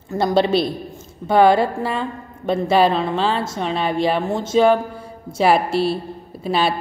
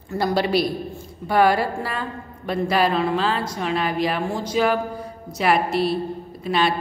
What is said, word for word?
number બે, ભારતના બંધારણમાં જણાવ્યા મુજબ જાતિ જ્ઞાતિ